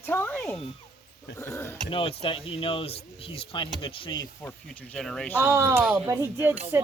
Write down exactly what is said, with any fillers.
time. No, it's that he knows he's planting the tree for future generations. Oh, but he did sit